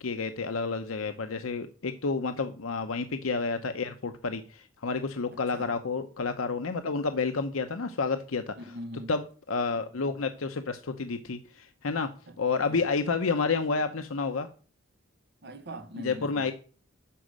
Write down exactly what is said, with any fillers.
किए गए थे अलग अलग जगह पर। जैसे एक तो मतलब आ, वहीं पे किया गया था एयरपोर्ट पर ही, हमारे कुछ लोक कलाकारों को कलाकारों ने मतलब उनका वेलकम किया था ना, स्वागत किया था। तो हम्म। तब आ, लोक नृत्यों से प्रस्तुति दी थी, है ना। और अभी आईफा भी हमारे यहाँ हुआ है, आपने सुना होगा। आईफा नहीं, जयपुर में।